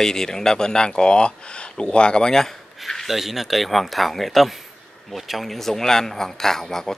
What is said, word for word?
Đây thì đang vẫn đang có nụ hoa các bác nhá. Đây chính là cây hoàng thảo nghệ tâm, một trong những giống lan hoàng thảo mà có